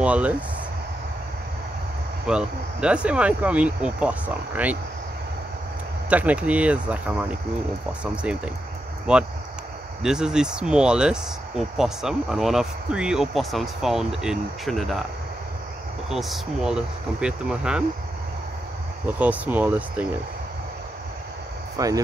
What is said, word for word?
Wallace. Well, did I say manicure? I mean opossum, right? Technically it's like a manicure, opossum, same thing. But this is the smallest opossum and one of three opossums found in Trinidad. Look how small this compared to my hand. Look how small this thing is. Fine.